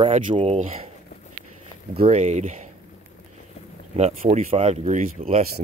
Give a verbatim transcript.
gradual grade, not forty-five degrees, but less than